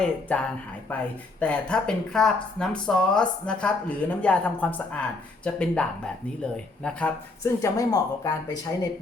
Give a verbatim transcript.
จางหายไปแต่ถ้าเป็นคราบน้ำซอสนะครับหรือน้ำยาทำความสะอาดจะเป็นด่างแบบนี้เลยนะครับซึ่งจะไม่เหมาะกับการไปใช้ใน